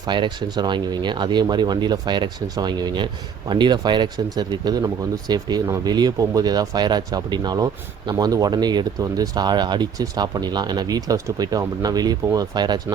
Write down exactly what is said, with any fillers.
Fire extension வாங்கி வைங்க. அதே மாதிரி வண்டியில் ஃபயர் எக்ஸ்டென்ஷன் வாங்கி வைங்க. வண்டியில் ஃபயர் எக்ஸ்டென்ஷன் இருக்குது நமக்கு வந்து சேஃப்டி. நம்ம வெளியே போகும்போது ஏதாவது ஃபயர் ஆச்சு அப்படின்னாலும் நம்ம வந்து உடனே எடுத்து வந்து ஸ்டா அடித்து ஸ்டாப் பண்ணிடலாம். ஏன்னா வீட்டில் வச்சுட்டு போயிட்டோம் அப்படின்னா வெளியே போகும்போது ஃபயர் ஆச்சுன்னா